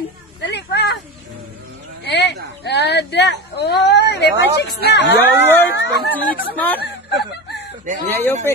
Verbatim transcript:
Dali pa. Eh, ada. Oy, may pan-chicks na. Yo, word, pan-chicks man.